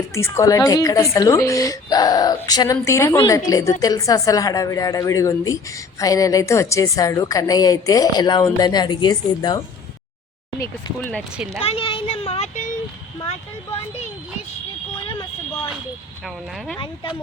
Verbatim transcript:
తీసుకోవాలంటే ఎక్కడ అసలు క్షణం తీరిక ఉండట్లేదు తెలుసా, అసలు హడావిడి హడావిడిగా ఉంది. ఫైనల్ అయితే వచ్చేసాడు కన్నయ్య. అయితే ఎలా ఉందని అడిగేసేద్దాం. నీకు స్కూల్ నచ్చిందా? అవునా?